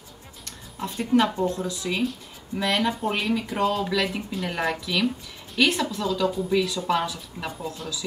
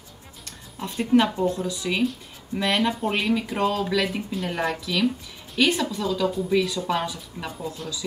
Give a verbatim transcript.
αυτή την απόχρωση με ένα πολύ μικρό blending πινελάκι ή θα το ακουμπήσω πάνω σε αυτή την απόχρωση.